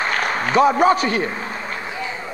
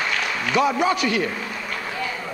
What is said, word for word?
God brought you here.